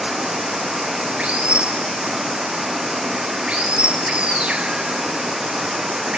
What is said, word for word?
(no speech)